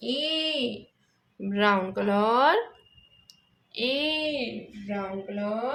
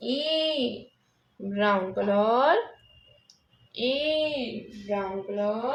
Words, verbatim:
A brown color, A brown color.